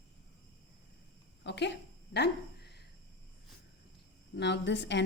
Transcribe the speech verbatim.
Okay, done. Now this end